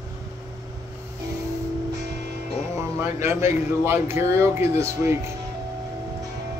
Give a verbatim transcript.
Oh, I might not make it to live karaoke this week.